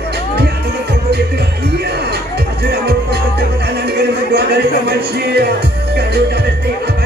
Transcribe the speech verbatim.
Iya, sudah merupakan dapat anak negara berdua dari Taman Syia. Garuda Besti